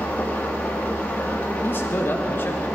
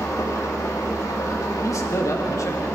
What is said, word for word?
It's good, I can check it.